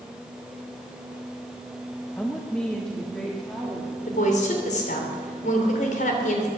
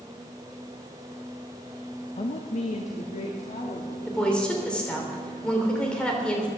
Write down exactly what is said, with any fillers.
Come with me into the great tower. The boys took the stuff. One quickly cut up the ends